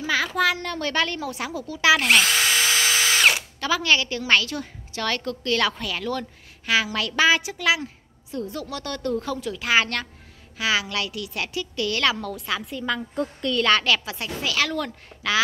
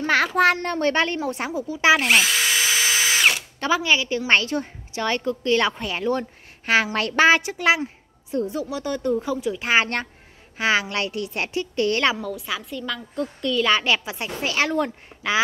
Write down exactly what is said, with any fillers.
Mã khoan mười ba ly màu sáng của Kuta này này. Các bác nghe cái tiếng máy chưa? Trời ơi, cực kỳ là khỏe luôn. Hàng máy ba chức năng, sử dụng motor từ không chổi than nhá. Hàng này thì sẽ thiết kế là màu xám xi măng cực kỳ là đẹp và sạch sẽ luôn. Đó.